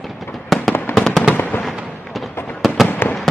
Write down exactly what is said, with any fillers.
(no speech)